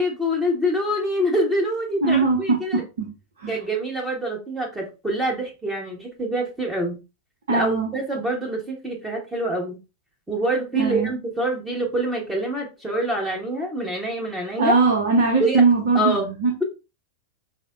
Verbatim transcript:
ونزلوني نزلوني تعملوا فيا كده. كانت جميلة برضه لطيفة، كانت كلها ضحك يعني ضحكت فيها كتير أوي. لأ آه. والمسلسل برضه اللطيف فيه إفيهات حلوة أوي، وبرضه في اللي هي أيوه. انتصار دي اللي كل ما يكلمها تشاور له على عينيها، من عينيا من عينيا، آه، أنا عرفت وهي الموضوع ده. اه